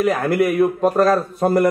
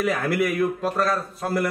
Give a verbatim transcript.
हामीले यो पत्रकार सम्मेलन